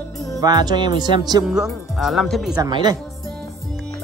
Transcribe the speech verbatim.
Và cho anh em mình xem chiêm ngưỡng năm thiết bị dàn máy đây.